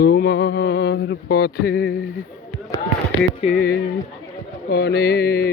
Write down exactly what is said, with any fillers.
তোমার পথে থেকে অনেক